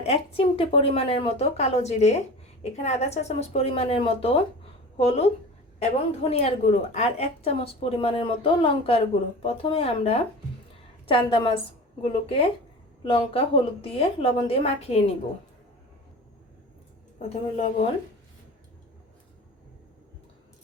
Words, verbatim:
এক চিমটে পরিমাণের মতো কালো জিরে, এখানে আধা চা চামচ পরিমাণের মতো হলুদ এবং ধনিয়ার গুঁড়ো, আর এক চামচ পরিমাণের মতো লঙ্কার গুঁড়ো। প্রথমে আমরা চান্দা মাছগুলোকে লঙ্কা হলুদ দিয়ে লবণ দিয়ে মাখিয়ে নিব। প্রথমে লবণ,